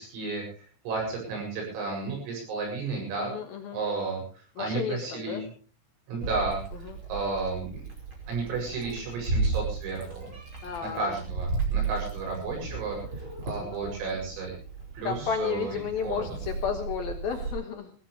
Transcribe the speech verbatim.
платят им где-то, ну, две с половиной, да. Мгм, мгм. А, они Машинистам, да? просили да, Мгм. ам, они просили еще восемьсот сверху на А. каждого, на каждого рабочего, а, получается, плюс, э, Компания, видимо, не может униформа. себе позволить, да?